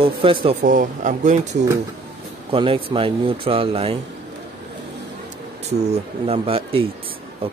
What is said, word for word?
So first of all, I'm going to connect my neutral line to number eight.